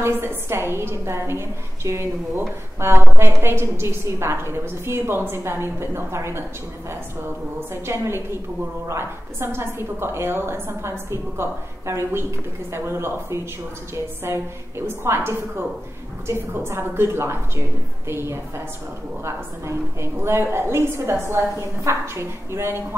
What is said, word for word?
that stayed in Birmingham during the war, well, they, they didn't do too badly. There was a few bombs in Birmingham, but not very much in the First World War. So generally people were all right, but sometimes people got ill, and sometimes people got very weak because there were a lot of food shortages. So it was quite difficult, difficult to have a good life during the, the uh, First World War. That was the main thing. Although at least with us working in the factory, you're earning quite